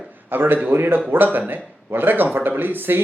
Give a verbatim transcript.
അവരുടെ ജോലിയുടെ കൂടെ തന്നെ വളരെ കംഫർട്ടബിളി സെയിം